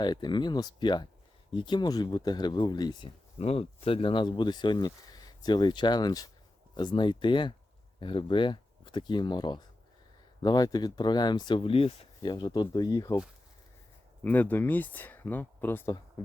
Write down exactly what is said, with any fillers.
Мінус п'ять. Які можуть бути гриби в лісі? Ну, це для нас буде сьогодні цілий челендж знайти гриби в такий мороз. Давайте відправляємося в ліс. Я вже тут доїхав не до місць, ну просто